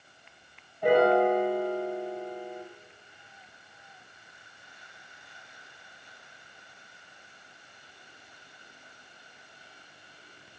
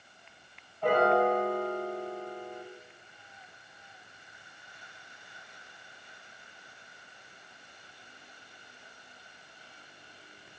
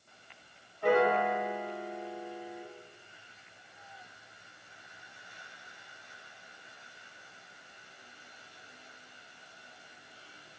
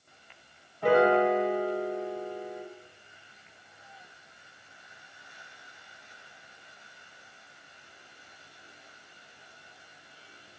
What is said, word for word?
(no speech)